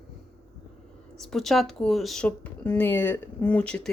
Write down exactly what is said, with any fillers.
Спочатку, щоб не мучити